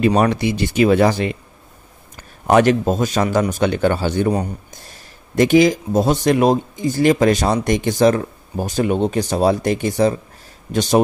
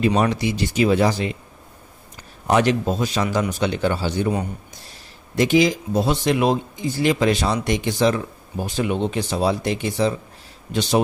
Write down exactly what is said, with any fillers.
Demand थी, जिसकी वजह से आज एक बहुत शानदार नुस्खा लेकर हाजिर हुआ हूँ। देखिए, बहुत से लोग इसलिए परेशान थे कि सर बहुत से लोगों के सवाल थे कि सर जो सौ